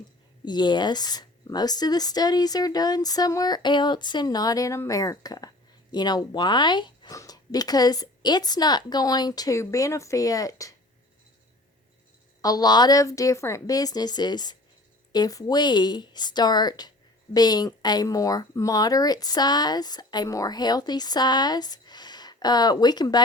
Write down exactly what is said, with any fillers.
Yes, most of the studies are done somewhere else and not in America. You know why? Because it's not going to benefit a lot of different businesses if we start being a more moderate size, a more healthy size. Uh, we can